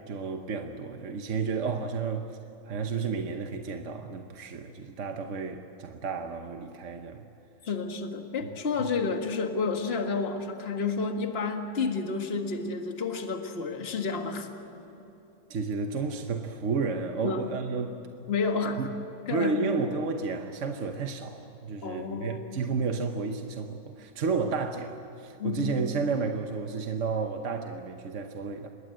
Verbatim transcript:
就变很多。以前也觉得哦，好像好像是不是每年都可以见到？那不是，就是大家都会长大，然后离开这样。是的，是的。哎，说到这个，就是我有之前有在网上看，就说一般弟弟都是姐姐的忠实的仆人，是这样吗？姐姐的忠实的仆人，哦，我嗯，呃，没有，看来不是因为我跟我姐相处的太少了，就是没有哦，几乎没有生活一起生活过，除了我大姐。我之前嗯，先两百个的时候，我是先到我大姐那边去，在佛罗里达。